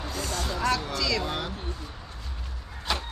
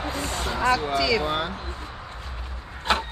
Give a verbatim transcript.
Active.